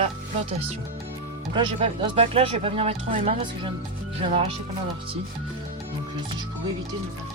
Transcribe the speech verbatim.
La plantation. Donc là, je vais pas, dans ce bac là, je vais pas venir mettre trop mes mains parce que je viens, je viens d'arracher pas mal d'orties. Donc euh, si je pouvais éviter de me faire